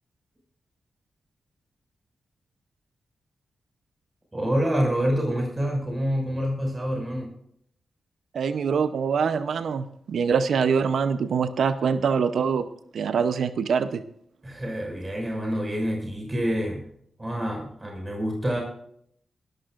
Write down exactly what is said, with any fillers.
Hola Roberto, ¿cómo estás? ¿Cómo, cómo lo has pasado, hermano? Hey, mi bro, ¿cómo vas, hermano? Bien, gracias a Dios, hermano. ¿Y tú cómo estás? Cuéntamelo todo. Te da rato sin escucharte. Eh, bien, hermano, bien. Aquí que ah, a mí me gusta.